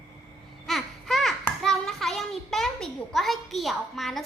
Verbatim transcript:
อ่ะถ้าเรานะคะยังมีแป้งติดอยู่ก็ให้เกลี่ยออกมาแล้ว